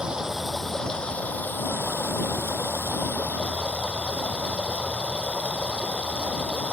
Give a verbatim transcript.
(no speech)